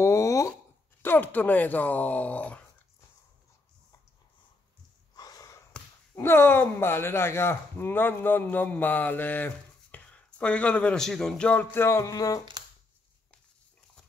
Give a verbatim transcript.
O Tortoneto. Non male, raga, non, non, non male. Poi che cosa per uscito un Jolteon.